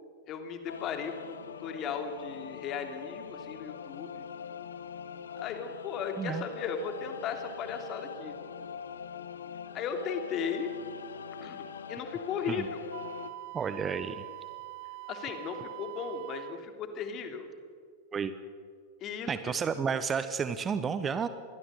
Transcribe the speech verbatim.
eu me deparei com um tutorial de realismo, assim, no YouTube. Aí eu, pô, quer saber? Eu vou tentar essa palhaçada aqui. Aí eu tentei e não ficou horrível. Olha aí. Assim, não ficou bom, mas não ficou terrível. Foi. E isso... ah, então, será... mas você acha que você não tinha um dom já?